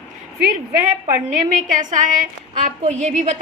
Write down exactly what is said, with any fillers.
फिर वह पढ़ने में कैसा है आपको ये भी बता